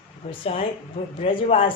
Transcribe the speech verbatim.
गोसाई ब्रजवासी